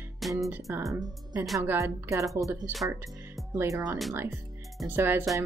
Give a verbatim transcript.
and um, and how God got a hold of his heart later on in life. And so as I'm